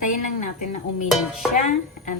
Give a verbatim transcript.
Tayin lang natin na uminit siya.